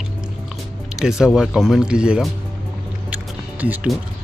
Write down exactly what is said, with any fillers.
कैसा हुआ कमेंट कीजिएगा। Please to